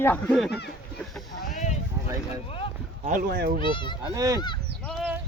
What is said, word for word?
હાલ અહીંયા ઉભો હાલે